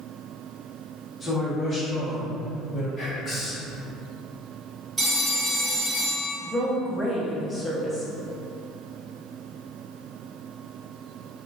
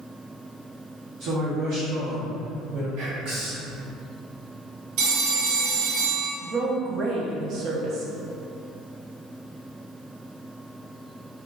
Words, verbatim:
So I rushed on with a axe. Roll gray in service.